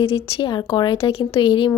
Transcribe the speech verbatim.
দিয়ে দিচ্ছি আর কড়াইটা কিন্তু এরই